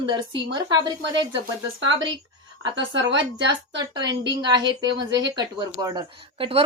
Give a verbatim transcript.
सुंदर seamer fabric मध्ये जबरदस्त फॅब्रिक. आता सर्वात जास्त ट्रेंडिंग आहे ते म्हणजे हे कटवर्क बॉर्डर. कटवर्क